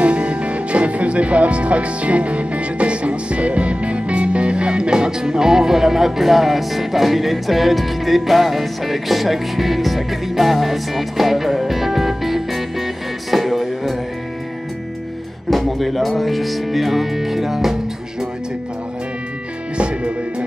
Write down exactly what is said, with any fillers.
Je ne faisais pas abstraction, j'étais sincère. Mais maintenant voilà ma place parmi les têtes qui dépassent, avec chacune sa grimace en travers. C'est le réveil, le monde est là et je sais bien qu'il a toujours été pareil, mais c'est le réveil.